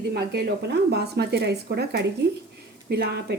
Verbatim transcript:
ఇది మగ్గే లోపల బాస్మతి రైస్ కూడా కడిగి ఇలా